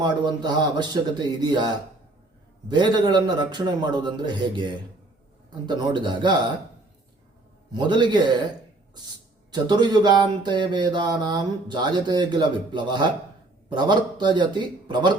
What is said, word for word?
ಮಾಡುವಂತಹ ಅವಶ್ಯಕತೆ ಇದೆಯಾ? ವೇದಗಳನ್ನು ರಕ್ಷಣೆ ಮಾಡೋದಂದರೆ ಹೇಗೆ ಅಂತ ನೋಡಿದಾಗ, ಮೊದಲಿಗೆ ಚತುರ್ಯುಗಾಂತೆ ವೇದಾನಾಂ ಜಾಯತೆ ಕಿಲ ವಿಪ್ಲವ ಪ್ರವರ್ತಯತಿ ಪ್ರವರ್ತ